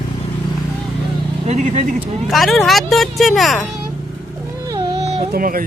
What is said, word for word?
কারুর হাত ধরছে না। তোমার